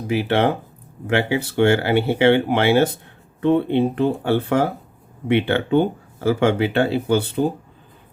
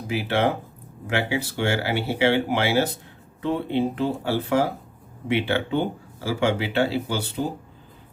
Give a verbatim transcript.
beta bracket square आणि हे काय होईल minus two into alpha beta two alpha beta equals to